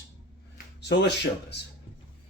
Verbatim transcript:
So let's show this.